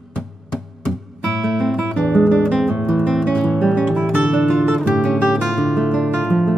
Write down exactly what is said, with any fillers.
(no speech)